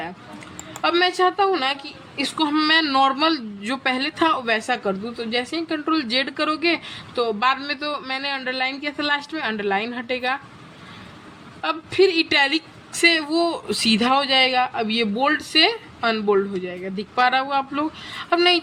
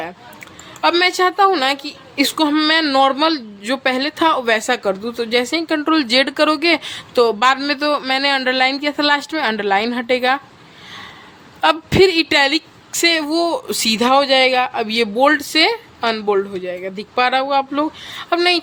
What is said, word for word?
अब मैं चाहता हूँ ना कि इसको हम मैं नॉर्मल जो पहले था वैसा कर दूँ। तो जैसे ही कंट्रोल जेड करोगे तो बाद में तो मैंने अंडरलाइन किया था, लास्ट में अंडरलाइन हटेगा। अब फिर इटैलिक से वो सीधा हो जाएगा, अब ये बोल्ड से अनबोल्ड हो जाएगा। दिख पा रहा होगा आप लोग। अब नहीं